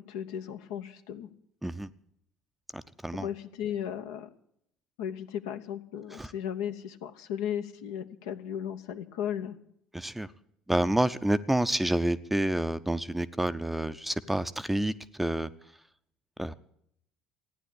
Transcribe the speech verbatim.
de tes enfants justement. Mmh mh. Ah Pour totalement. éviter, heu, pour éviter par exemple, heu, on sait jamais s'ils sont harcelés, s'il y a des cas de violence à l'école. Bien sûr. Bah, moi j honnêtement, si j'avais été, heu, dans une école, heu, je sais pas stricte, heu heu